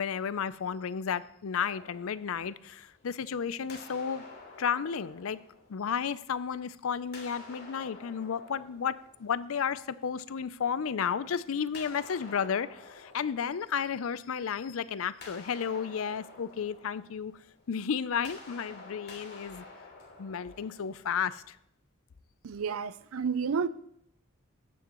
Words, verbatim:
whenever my phone rings at night and midnight, the situation is so trembling. Like, why someone is calling me at midnight, and what what what what they are supposed to inform me now? Just leave me a message, brother. And then I rehearse my lines like an actor. Hello, yes, okay, thank you. Meanwhile, my brain is melting so fast. Yes, and you know